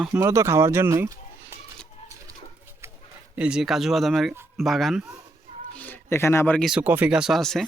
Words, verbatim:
মূলত খাওয়ার জন্যই। এই যে কাজু বাদামের বাগান, এখানে আবার কিছু কফি গাছও আছে।